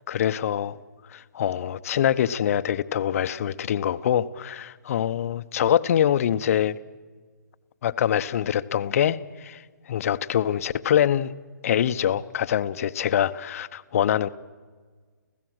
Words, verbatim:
그래서 어, 친하게 지내야 되겠다고 말씀을 드린 거고, 어, 저 같은 경우도 이제 아까 말씀드렸던 게 이제 어떻게 보면 제 플랜 A죠. 가장 이제 제가 원하는